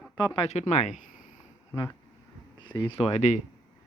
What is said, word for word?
ต่อไปชุดใหม่นะสีสวยดี